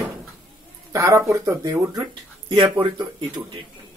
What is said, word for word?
তাহারা পড়িত they would do it, ইহা পড়িত it would it.